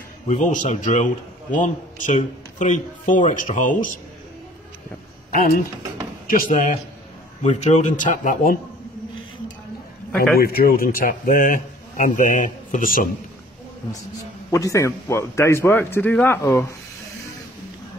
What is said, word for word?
We've also drilled one, two, three, four extra holes. Yep. And just there, we've drilled and tapped that one. Okay. And we've drilled and tapped there and there for the sump. What do you think? What, day's work to do that, or?